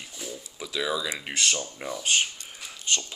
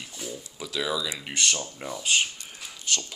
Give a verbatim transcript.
equal, but they are going to do something else. So